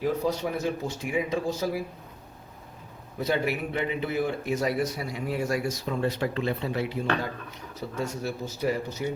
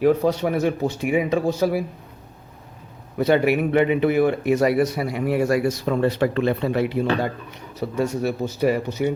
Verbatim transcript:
Your first one is your posterior intercostal vein, which are draining blood into your azygos and hemiazygos from respect to left and right. You know that. So this is your posterior posterior